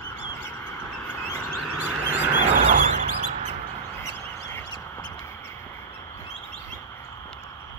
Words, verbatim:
(no speech)